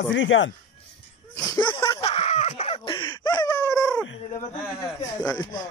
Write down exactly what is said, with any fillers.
Asli kan?